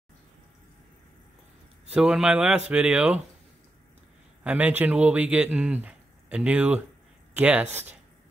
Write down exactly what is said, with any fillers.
So in my last video, I mentioned we'll be getting a new guest